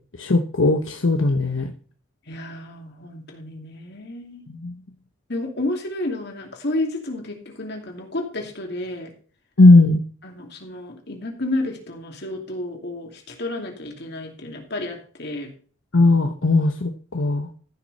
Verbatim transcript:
ショック大きそうだね。いやー、本当にね。でも面白いのは、なんかそう言いつつも結局なんか残った人で、うん。あの、そのいなくなる人の仕事を引き取らなきゃいけないっていうのはやっぱりあって、ああ、ああ、そっか。